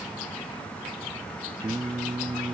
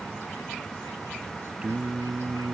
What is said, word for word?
(no speech)